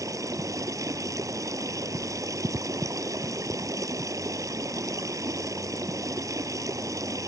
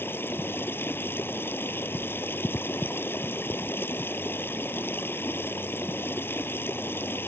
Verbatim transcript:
(no speech)